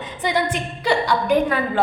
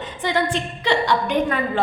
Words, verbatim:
so ಇದೊಂದು ಚಿಕ್ಕ update ನಾನು